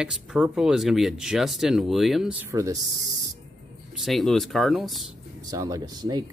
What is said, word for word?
Next purple is going to be a Justin Williams for the Saint Louis Cardinals. Sound like a snake.